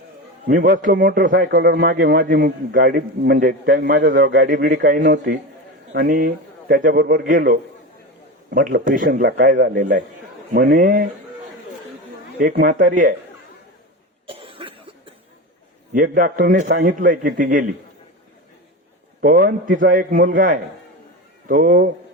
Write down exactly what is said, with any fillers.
मी बसलो मोटरसायकलवर मागे, माझी गाडी म्हणजे माझ्याजवळ गाडी बिडी काही नव्हती आणि त्याच्याबरोबर गेलो. म्हटलं पेशंटला काय झालेलं आहे. म्हणे एक म्हातारी आहे, एक डॉक्टरने सांगितलंय की ती गेली, पण तिचा एक मुलगा आहे तो